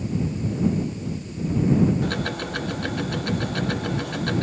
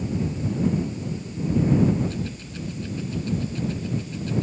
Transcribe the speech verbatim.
(no speech)